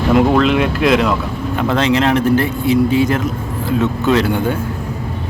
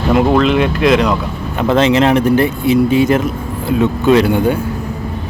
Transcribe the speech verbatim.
നമുക്ക് ഉള്ളിലേക്ക് കയറി നോക്കാം. അപ്പോൾ അതാ ഇങ്ങനെയാണ് ഇതിൻ്റെ ഇൻറ്റീരിയർ ലുക്ക് വരുന്നത്.